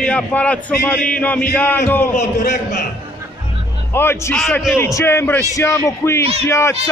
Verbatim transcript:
A Palazzo Marino a Milano. Oggi sette dicembre siamo qui in piazza